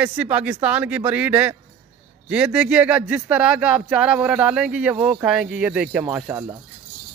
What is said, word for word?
ऐसी पाकिस्तान की ब्रीड है। ये देखिएगा जिस तरह का आप चारा वगैरह डालेंगी ये वो खाएंगी। ये देखिए माशाल्लाह।